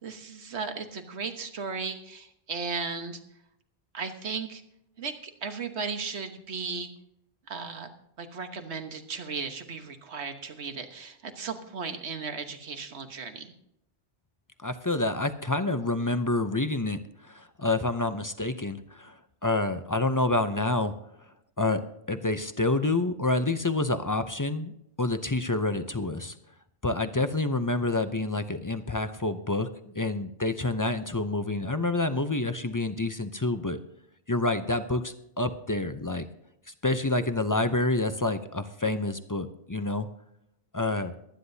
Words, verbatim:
This is a it's a great story, and I think I think everybody should be, uh, like, recommended to read it, should be required to read it at some point in their educational journey. I feel that. I kind of remember reading it, uh, if I'm not mistaken. Uh, I don't know about now, uh, if they still do, or at least it was an option, or the teacher read it to us. But I definitely remember that being like an impactful book, and they turned that into a movie. And I remember that movie actually being decent too. But you're right, that book's up there, like especially like in the library. That's like a famous book, you know. Uh,